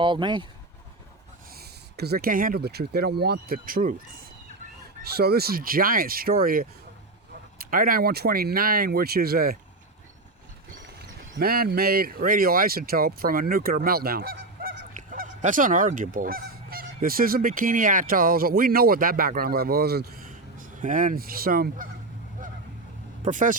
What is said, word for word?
called me because they can't handle the truth. They don't want the truth. So this is a giant story. Iodine one twenty-nine, which is a man-made radioisotope from a nuclear meltdown. That's unarguable. This isn't Bikini Atolls. We know what that background level is. And some professor